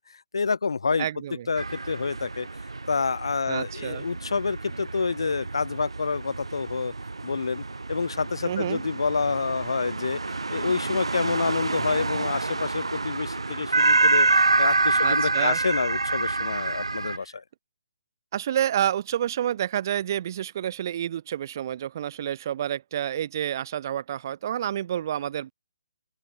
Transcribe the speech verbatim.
তো এরকম হয় একদমই। প্রত্যেকটা ক্ষেত্রে হয়ে থাকে। তা আ এ আচ্ছা। উৎসবের ক্ষেত্রে তো ওই যে কাজ ভাগ করার কথা তো হ বললেন এবং সাথে, হু, সাথে হু। যদি বলা হয় যে এ ওই সময় কেমন আনন্দ হয় এবং আশেপাশের প্রতিবেশী থেকে শুরু করে এ আত্মীয়স্বজনরা কি আচ্ছা। আসে না উৎসবের সময় আপনাদের বাসায়? আসলে আ উৎসবের সময় দেখা যায় যে বিশেষ করে আসলে ঈদ উৎসবের সময় যখন আসলে সবার একটা এই যে আসা যাওয়াটা হয় তখন আমি বলব আমাদের